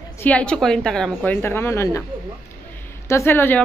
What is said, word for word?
Sí, ha dicho cuarenta gramos, cuarenta gramos no es nada. Entonces lo llevamos